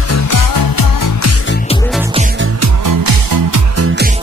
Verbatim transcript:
(no speech)